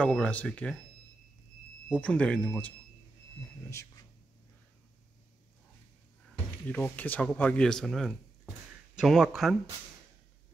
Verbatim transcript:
작업을 할 수 있게 오픈되어 있는 거죠. 이런 식으로. 이렇게 작업하기 위해서는 정확한